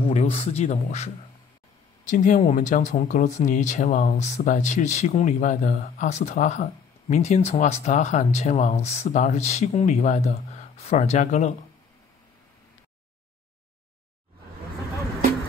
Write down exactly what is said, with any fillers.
物流司机的模式。今天我们将从格罗兹尼前往四百七十七公里外的阿斯特拉罕，明天从阿斯特拉罕前往四百二十七公里外的富尔加格勒。